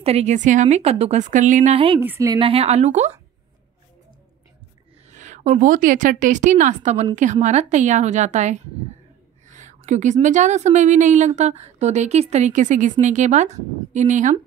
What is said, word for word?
इस तरीके से हमें कद्दूकस कर लेना है, घिस लेना है आलू को, और बहुत ही अच्छा टेस्टी नाश्ता बनके हमारा तैयार हो जाता है, क्योंकि इसमें ज़्यादा समय भी नहीं लगता। तो देखिए इस तरीके से घिसने के बाद इन्हें हम